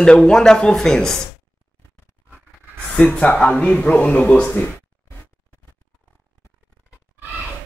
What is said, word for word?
the wonderful things. Sita Ali Bro Onogosti.